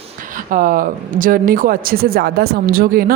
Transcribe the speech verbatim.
journey को अच्छे से ज़्यादा समझोगे ना